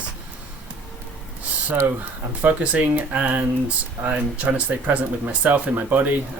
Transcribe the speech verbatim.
So I'm focusing and I'm trying to stay present with myself in my body.